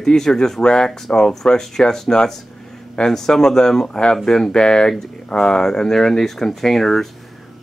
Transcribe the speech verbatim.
These are just racks of fresh chestnuts, and some of them have been bagged uh, and they're in these containers.